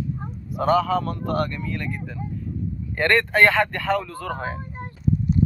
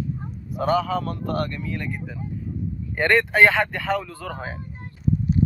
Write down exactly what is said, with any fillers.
صراحة منطقة جميلة جدا، يا ريت أي حد يحاول يزورها يعني.